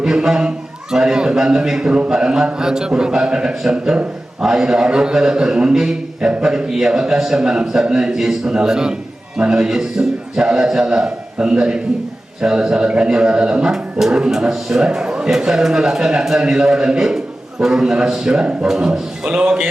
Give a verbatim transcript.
కుటుంబం వారి యొక్క బంధుమిత్రులు పరమాత్మ కృపా కటాక్షంతో ఆయుర ఆరోగ్యాలతో నుండి ఎప్పటికీ అవకాశం మనం సద్వినియోగం చేసుకున్నాలని మనం చేస్తూ చాలా చాలా అందరికీ చాలా చాలా ధన్యవాదాలమ్మా. ఓం నమః శివాయ. ఎక్కడ ఉన్న అక్కడ అట్లా నిలవడండి. ఓం నమః శివాయ. ఓం నమః శివాయ.